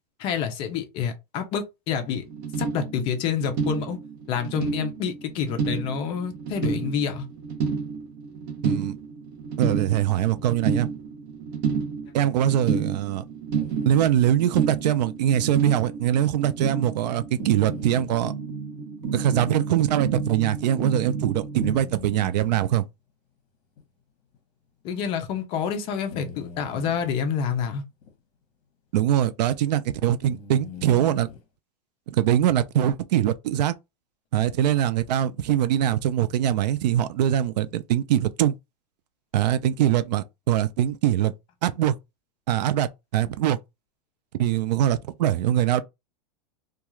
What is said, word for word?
hay là sẽ bị à, áp bức, hay là bị sắp đặt từ phía trên dập khuôn mẫu, làm cho em bị cái kỷ luật đấy nó thay đổi hành vi ạ? Ừ. Ờ, để thầy hỏi em một câu như này nhá. Em có bao giờ uh, nếu mà nếu như không đặt cho em một ngày xưa em đi học ấy, nếu không đặt cho em một cái kỷ luật thì em có cái giáo viên không giao bài tập về nhà thì em có bao giờ em chủ động tìm đến bài tập về nhà để em làm không? Tự nhiên là không có thì sao em phải tự tạo ra để em làm nào? Đúng rồi, đó chính là cái thiếu tính, tính thiếu gọi là cái tính gọi là thiếu kỷ luật tự giác. Đấy, thế nên là người ta khi mà đi làm trong một cái nhà máy thì họ đưa ra một cái tính kỷ luật chung. Đấy, tính kỷ luật mà gọi là tính kỷ luật áp buộc, à, áp đặt, đấy, bắt buộc thì mới gọi là thúc đẩy cho người lao